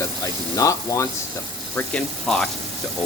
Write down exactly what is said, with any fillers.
I do not want the freaking pot to